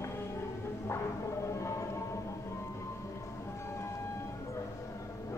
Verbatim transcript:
(no speech)